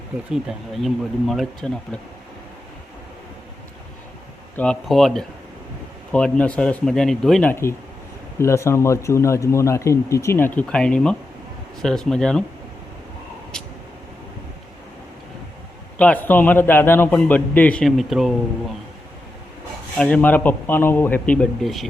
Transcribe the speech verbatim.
તો શું થાય, અહીંયા બધું મળે જ છે ને આપણે. તો આ ફોદ ફોદને સરસ મજાની ધોઈ નાખી, લસણ મરચું ને અજમો નાખીને ટીચી નાખ્યું ખાયણીમાં સરસ મજાનું. તો આજ તો અમારા દાદાનો પણ બર્થડે છે મિત્રો. આજે મારા પપ્પાનો હેપી બર્થડે છે.